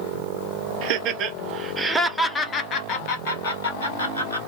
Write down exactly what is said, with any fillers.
(no speech)